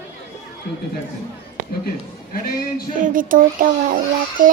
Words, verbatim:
ভিডিওটা ভালো লাগলে